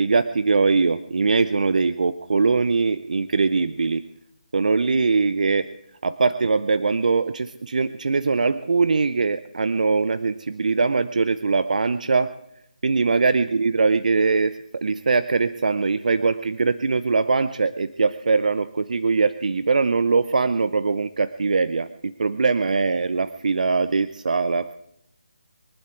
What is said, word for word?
I gatti che ho io, i miei sono dei coccoloni incredibili. Sono lì che, a parte, vabbè, quando ce, ce- ce ne sono alcuni che hanno una sensibilità maggiore sulla pancia, quindi magari ti ritrovi che li stai accarezzando, gli fai qualche grattino sulla pancia e ti afferrano così con gli artigli, però non lo fanno proprio con cattiveria. Il problema è l'affilatezza, la